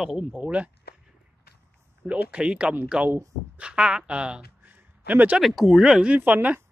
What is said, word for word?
好唔好咧？你屋企夠唔夠黑啊？你咪真係攰嗰陣先瞓咧？